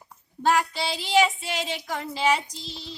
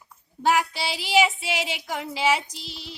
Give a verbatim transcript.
भाकरी असे रे कोंड्याची.